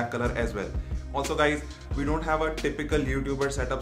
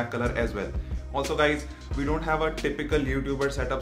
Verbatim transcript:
color as well. Also guys, we don't have a typical YouTuber setup